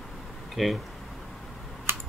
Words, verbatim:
Okay.